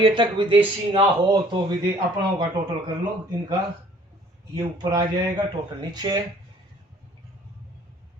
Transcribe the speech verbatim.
पर्यटक विदेशी ना हो तो विदेश अपनों का टोटल कर लो, इनका ये ऊपर आ जाएगा, टोटल नीचे